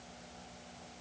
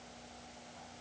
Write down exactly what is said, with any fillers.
(no speech)